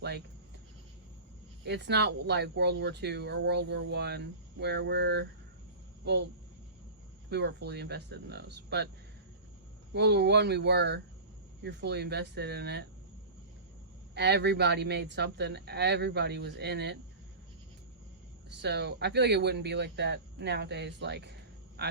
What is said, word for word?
Like, it's not like World War Two or World War One where we're, well, we weren't fully invested in those, but World War One we were. You're fully invested in it. Everybody made something. Everybody was in it. So I feel like it wouldn't be like that nowadays. Like,